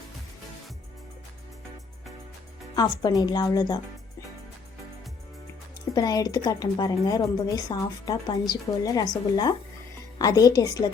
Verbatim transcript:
Of பண்ணிடலாம். அவ்வளோதான். இப்போ நான் எடுத்து காட்டுறேன் பாருங்கள். ரொம்பவே சாஃப்டாக பஞ்சு போல் ரசகுல்லா அதே டேஸ்ட்டில்